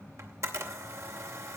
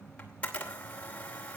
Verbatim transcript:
(no speech)